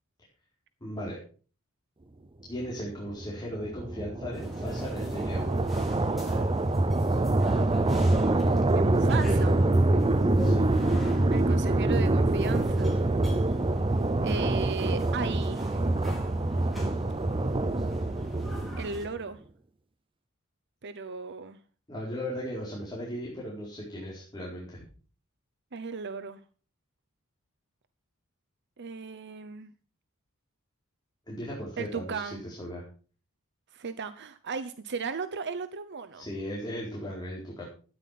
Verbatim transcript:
Vale. ¿Quién es el consejero de confianza de Mufasa en el Rey León? ¿De Mufasa? El consejero de confianza. Eh, ay. El loro. Pero... No, yo la verdad que, o sea, me sale aquí, pero no sé quién es realmente. Es el loro. Eh... Empieza por Z, el tucán. No sé si te saldrá. Z. Ay, ¿será el otro, el otro mono? Sí, es, es el tucán, es el tucán.